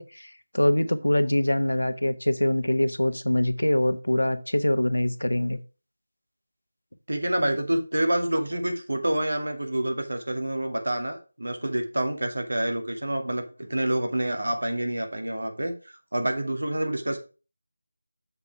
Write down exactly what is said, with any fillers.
तो अभी तो पूरा जी जान लगा के अच्छे से उनके लिए सोच समझ के और पूरा अच्छे से ऑर्गेनाइज करेंगे। ठीक है ना भाई, तो तू तेरे पास लोकेशन कुछ फोटो हो या मैं कुछ गूगल पे सर्च करके मेरे को बताना। मैं उसको देखता हूँ कैसा क्या है लोकेशन, और मतलब इतने लोग अपने आ पाएंगे नहीं आ पाएंगे वहां पे, और बाकी दूसरों के साथ भी डिस्कस